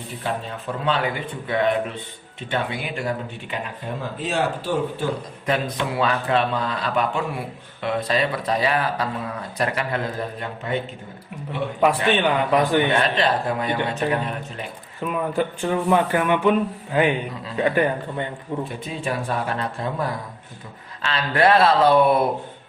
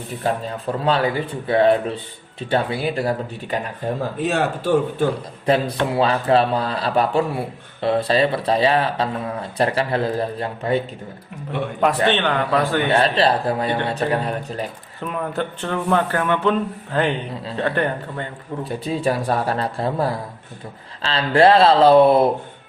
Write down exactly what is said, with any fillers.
pendidikan yang formal itu juga harus didampingi dengan pendidikan agama. Iya, betul, betul. Dan semua agama apapun uh, saya percaya akan mengajarkan hal-hal yang baik gitu. Oh, pastilah, pasti. Tidak ada agama yang mengajarkan hal jelek. Semua semua agama pun baik. Mm-hmm. Tidak ada yang agama yang buruk. Jadi jangan salahkan agama gitu. Anda kalau